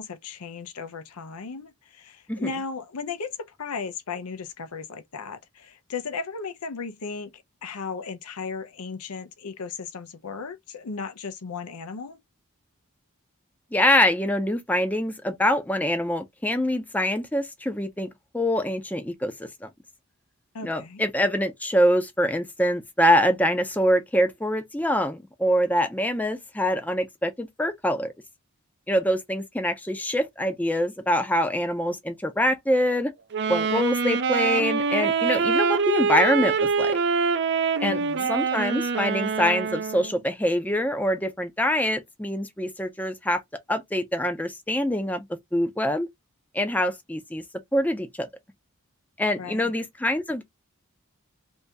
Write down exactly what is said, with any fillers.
have changed over time. Mhm. Now, when they get surprised by new discoveries like that, does it ever make them rethink how entire ancient ecosystems worked, not just one animal? Yeah, you know, new findings about one animal can lead scientists to rethink whole ancient ecosystems. You know, Okay. if evidence shows, for instance, that a dinosaur cared for its young or that mammoths had unexpected fur colors, you know, those things can actually shift ideas about how animals interacted, what roles they played, and, you know, even what the environment was like. And sometimes finding signs of social behavior or different diets means researchers have to update their understanding of the food web and how species supported each other. And, you know, Right. these kinds of